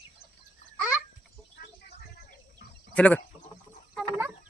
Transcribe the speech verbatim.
चलो